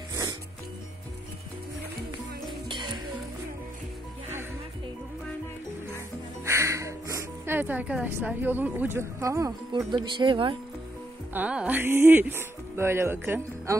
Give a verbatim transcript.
Evet arkadaşlar, yolun ucu. Aa, burada bir şey var. Aa, böyle bakın. Ama